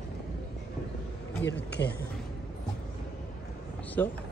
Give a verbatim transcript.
이렇게 해서